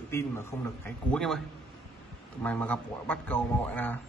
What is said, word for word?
tin mà không được cái cú anh em ơi. Tụi mày mà gặp quả bắt cầu mà gọi là